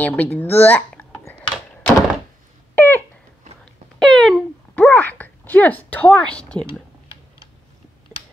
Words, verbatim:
And Brock just tossed him.